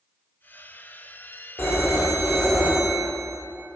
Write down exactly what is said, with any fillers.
(no speech)